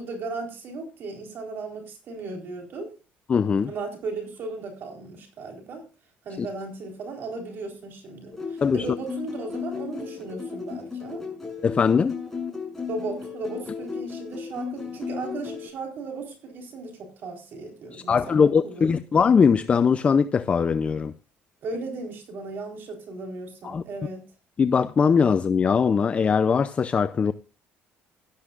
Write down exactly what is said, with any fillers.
da garantisi yok diye insanlar almak istemiyor diyordu. Hı hı. Ama artık öyle bir sorun da kalmamış galiba. Hani Siz, garantili falan alabiliyorsun şimdi. tabii E, şu robotunu da o zaman onu düşünüyorsun belki. Ha? Efendim? Robot, robot süpürge işinde şarkı. Çünkü arkadaşım şarkı robot süpürgesini de çok tavsiye ediyordu Şarkı mesela robot kullanmayı. süpürgesi var mıymış? Ben bunu şu an ilk defa öğreniyorum. Öyle demişti bana yanlış hatırlamıyorsam. Abi, Evet. bir bakmam lazım ya ona. Eğer varsa şarkı